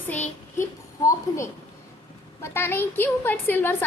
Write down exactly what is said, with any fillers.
से hip hop ने पता नहीं क्यों बट सिल्वर